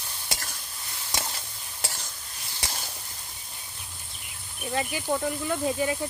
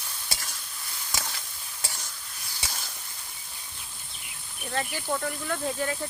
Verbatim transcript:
এবার যে পটলগুলো ভেজে রেখে